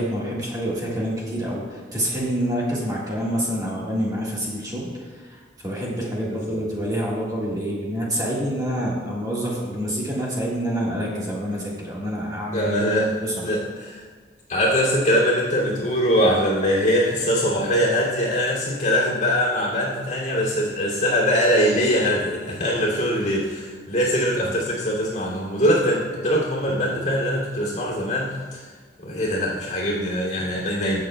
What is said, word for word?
ما بحبش حاجه يبقى فيها كلام كتير او تسحلني ان انا اركز مع الكلام مثلا او اغني معاه فاسيب الشغل. فبحب الحاجات برضه اللي بتبقى ليها علاقه بالايه، انها تساعدني ان انا او اوظف المزيكا انها تساعدني ان انا اركز او ان انا اذاكر او ان انا اعمل ده ده بسرعه. ده عارف نفس الكلام اللي انت بتقوله على ان هي تحسها صباحية هادية، انا نفس الكلام بقى مع باند تانية بس تحسها بقى ليلية هادية اللي في الليل، اللي هي سيجرت افتر سكس لو تسمع عنهم، ودولت كان- دولت هم الباند فعلا اللي انا كنت بسمعه زمان. وايه ده، لا مش عاجبني ده يعني،